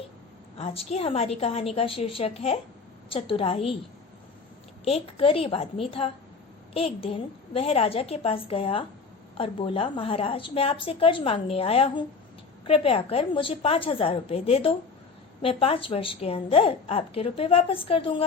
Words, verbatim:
आज की हमारी कहानी का शीर्षक है चतुराई। एक गरीब आदमी था। एक दिन वह राजा के पास गया और बोला, महाराज, मैं आपसे कर्ज मांगने आया हूँ। कृपया कर मुझे पाँच हजार रुपये दे दो। मैं पाँच वर्ष के अंदर आपके रुपए वापस कर दूंगा।